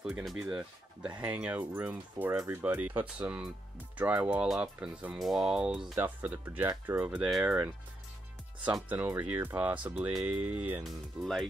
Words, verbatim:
It's going to be the, the hangout room for everybody. Put some drywall up and some walls, stuff for the projector over there, and something over here possibly, and light